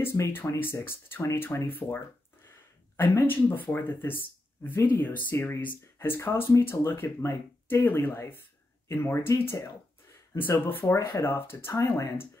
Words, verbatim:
It's May twenty-sixth, twenty twenty-four. I mentioned before that this video series has caused me to look at my daily life in more detail. And so before I head off to Thailand,